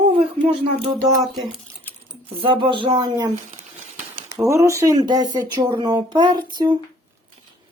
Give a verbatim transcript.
Нових можна додати за бажанням. Горошин десять чорного перцю.